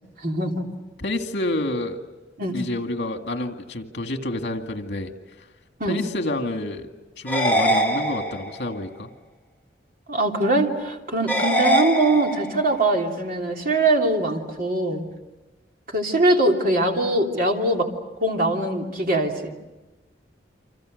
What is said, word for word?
테니스 이제 응, 우리가 나는 지금 도시 쪽에 사는 편인데 응. 테니스장을 주변에 많이 없는 것 같더라고 생각해보니까. 아, 그래? 그런, 근데 한번 잘 찾아봐. 요즘에는 실내도 많고, 그 실내도 그 야구, 야구 막 공 나오는 기계 알지?